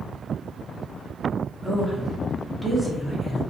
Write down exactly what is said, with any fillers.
Oh, how dizzy I am.